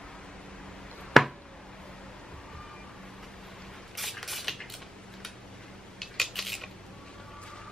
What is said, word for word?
(no speech)